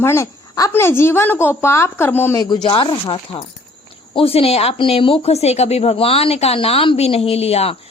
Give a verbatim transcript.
ब्राह्मण अपने जीवन को पाप कर्मों में गुजार रहा था। उसने अपने मुख से कभी भगवान का नाम भी नहीं लिया